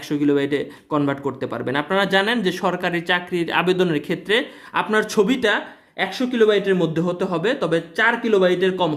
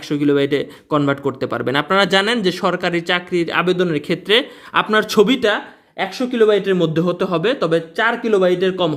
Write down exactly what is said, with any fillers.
একশো কিলোবাইটে কনভার্ট করতে পারবেন। আপনারা জানেন যে সরকারি চাকরির আবেদনের ক্ষেত্রে আপনার ছবিটা একশো কিলোবাইটের মধ্যে হতে হবে, তবে চার কিলোবাইটের কম